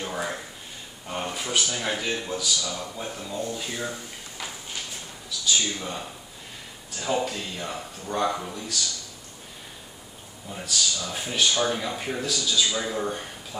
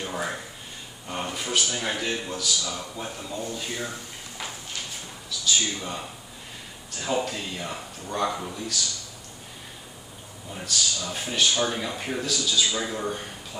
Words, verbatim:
Alright, uh, the first thing I did was uh, wet the mold here to, uh, to help the, uh, the rock release. When it's uh, finished hardening up here, this is just regular